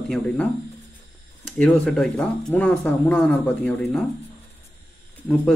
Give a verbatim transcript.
பார்த்தீங்க அப்படின்னா இருபது செட் வைக்கலாம். மூணாவது மூணாவது நாள் பார்த்தீங்க அப்படின்னா முப்பது